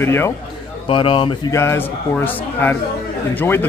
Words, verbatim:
video. But um, if you guys, of course, had enjoyed the